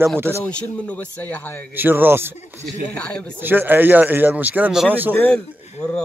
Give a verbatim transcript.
حتى لو نشيل منه بس اي حاجه، شيل راسه، شيل اي حاجه بس. هي هي المشكله ان راسه